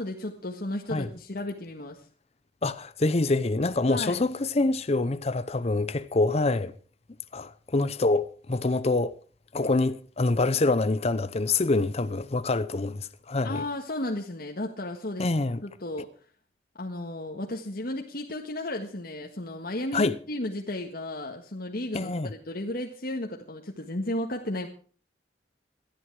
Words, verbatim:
でちょっとその人たはい。ち調べてみます。あ、ぜひぜひ。なんかもう所はい。属選手を見たら多分結構、はい。あ、この人、もともとここに、あの、バルセロナにいたんだっていうのすぐに多分わかると思うんですけど。はい。ああ、そうなんですね。だったらそうでえすね。ちょっえ、と、あの、私自分で聞いておきながらですね、そのマイアミのチはい。ーム自体が、そのリーグの中でええ、どれぐらい強いのかとかもちょっと全然分かってない